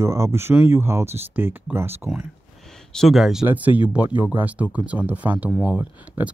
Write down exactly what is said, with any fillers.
I'll be showing you how to stake Grass coin. So guys, let's say you bought your Grass tokens on the Phantom wallet. Let's